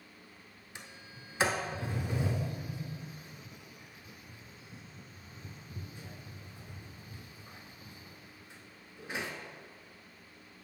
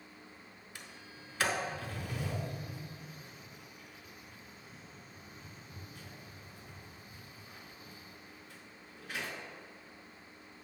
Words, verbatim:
(no speech)